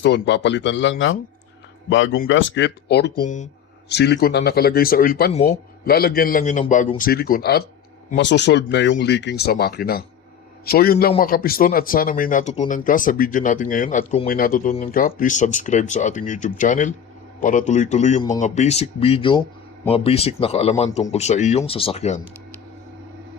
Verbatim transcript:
piston, papalitan lang ng bagong gasket, or kung silicone ang nakalagay sa oil pan mo, lalagyan lang yun ng bagong silicone at masosolve na yung leaking sa makina. So yun lang mga kapiston, at sana may natutunan ka sa video natin ngayon, at kung may natutunan ka, please subscribe sa ating YouTube channel para tuloy-tuloy yung mga basic video, mga basic na kaalaman tungkol sa iyong sasakyan.